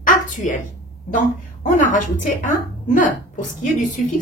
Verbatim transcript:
actuel. Donc, on a rajouté un me pour ce qui est du suffixe